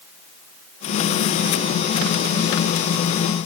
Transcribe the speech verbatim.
(no speech)